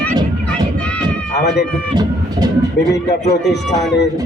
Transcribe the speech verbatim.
আমাদের বিভিন্ন প্রতিষ্ঠানের